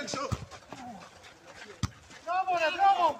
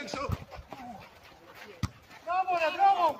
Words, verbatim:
Brawo, brawo!